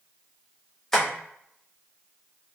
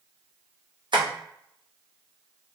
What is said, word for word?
(no speech)